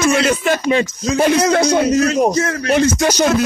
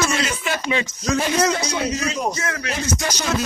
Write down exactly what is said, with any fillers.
Police statement. Police station ni iko. Police station ni